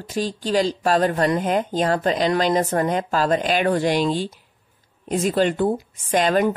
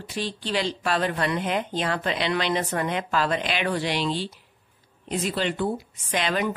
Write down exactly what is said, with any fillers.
three की power one है, यहाँ पर एन माइनस वन है, पावर ऐड हो जाएंगी, इज इक्वल टू सेवन